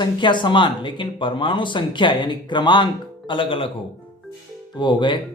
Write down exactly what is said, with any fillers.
संख्या समान लेकिन परमाणु संख्या यानी क्रमांक अलग अलग हो तो वो हो गए